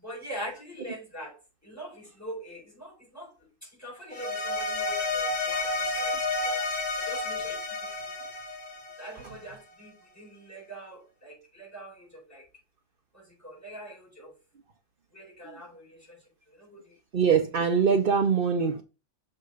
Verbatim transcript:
But yeah, I actually learned that love is no eh, it's not it's not you can fall in love with somebody no older than you are, younger than you are, but just make sure you keep it legal. So everybody has to be within legal like legal age of like what's it called? Legal age of where they can have a relationship. You know, go the Yes, and legal money